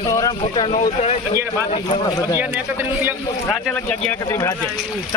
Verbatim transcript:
ફોટા નો અગિયાર પાંત્રીસ અગિયાર ને એકત્રીસ રૂપિયા રાજે લગી અગિયાર એકત્રીસ રાજે